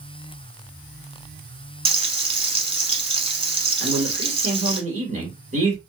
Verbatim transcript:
And when the priest came home in the evening, the youth